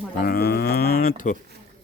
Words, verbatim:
อ่าถูก